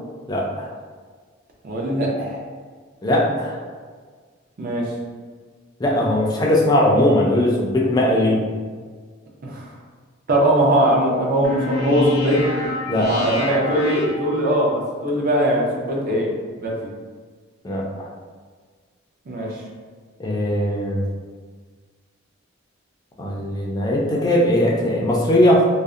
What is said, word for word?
لا قلنا لا ماشي. لا هو مفيش حاجه اسمها عموما يقول لي صبيت مقلي. طب ما هو هو مش هو صبيت. لا انا تقول لي تقول لي اه بس تقول لي بقى يعني صبيت ايه دلوقتي. لا ماشي. إيه... انت جايب ايه؟ مصريه؟